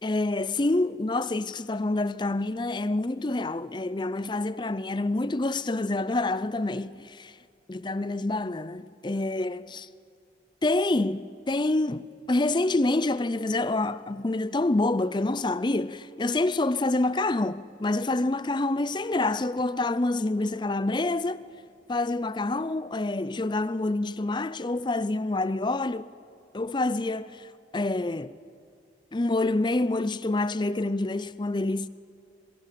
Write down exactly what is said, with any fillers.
É, sim, nossa, isso que você tá falando da vitamina é muito real. É, minha mãe fazia pra mim, era muito gostoso, eu adorava também. Vitamina de banana. É, tem, tem. Recentemente eu aprendi a fazer uma uma comida tão boba que eu não sabia. Eu sempre soube fazer macarrão, mas eu fazia um macarrão meio sem graça. Eu cortava umas linguiças calabresa, fazia o macarrão, é, jogava um molho de tomate, ou fazia um alho e óleo, ou fazia. é, um molho, meio molho de tomate, meio creme de leite, ficou uma delícia.